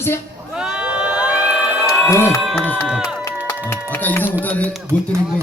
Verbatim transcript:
네, 반갑습니다. 아, 아까 인사 못 드린 분